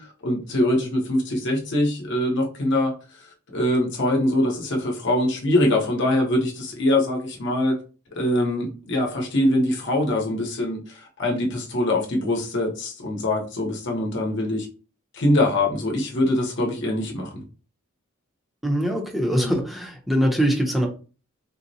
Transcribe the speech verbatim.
und theoretisch mit fünfzig, sechzig äh, noch Kinder äh, zeugen. So, das ist ja für Frauen schwieriger. Von daher würde ich das eher, sage ich mal, ähm, ja, verstehen, wenn die Frau da so ein bisschen einem die Pistole auf die Brust setzt und sagt, so bis dann und dann will ich Kinder haben. So, ich würde das, glaube ich, eher nicht machen. Mhm, ja, okay. Also, dann natürlich gibt's dann